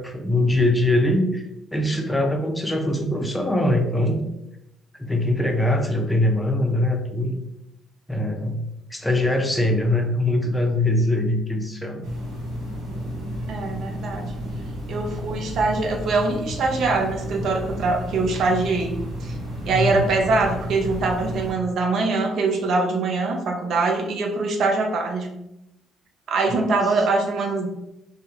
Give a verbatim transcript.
no dia a dia ali, ele se trata como se já fosse um profissional, né? Então, você tem que entregar, você já tem demanda, né? Tudo. É, estagiário sênior, né? Muito das vezes aí que eles chamam. É verdade. Eu fui estagiária, eu fui a única estagiária no escritório que eu, tra... que eu estagiei. E aí era pesado, porque juntava as demandas da manhã, porque eu estudava de manhã na faculdade, e ia para o estágio à tarde. Aí juntava as demandas